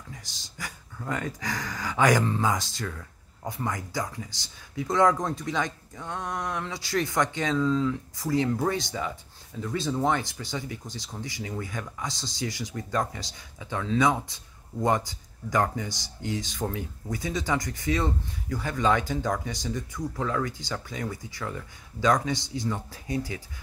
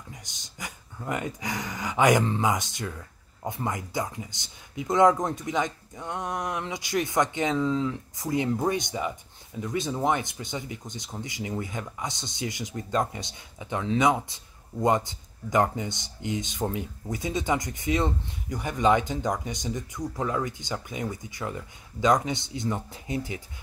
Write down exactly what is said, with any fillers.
darkness, right? I am master of my darkness. People are going to be like, uh, I'm not sure if I can fully embrace that. And the reason why is precisely because it's conditioning. We have associations with darkness that are not what darkness is for me. Within the tantric field, you have light and darkness, and the two polarities are playing with each other. Darkness is not tainted.